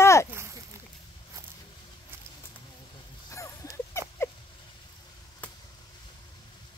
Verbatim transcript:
that?